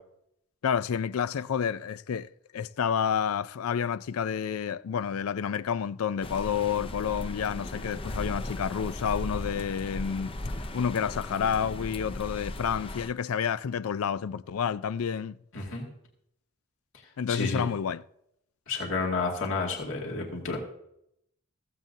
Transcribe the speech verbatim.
Claro, sí, en mi clase, joder, es que estaba, había una chica de, bueno, de Latinoamérica un montón, de Ecuador, Colombia, no sé qué, después había una chica rusa, uno de, uno que era saharaui, otro de Francia, yo que sé, había gente de todos lados, de Portugal también. Ujú. Entonces Sí, eso era muy sí. guay. Sacar una zona eso de, de cultura.